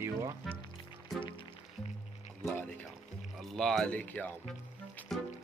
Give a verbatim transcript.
ايوه الله عليك يا عم، الله عليك يا عم.